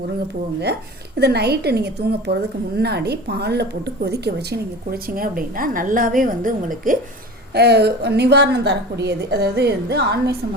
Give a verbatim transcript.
முருங்கைப்பூவுங்க. இதை நைட்டு நீங்கள் தூங்க போகிறதுக்கு முன்னாடி பாலில் போட்டு கொதிக்க வச்சு நீங்கள் குடிச்சிங்க அப்படின்னா நல்லாவே வந்து உங்களுக்கு நிவாரணம் தரக்கூடியது. அதாவது வந்து ஆண்மை